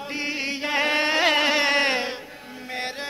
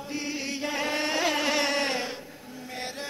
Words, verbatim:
दिए मेरे